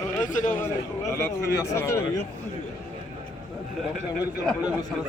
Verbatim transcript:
Assalamu alaikum.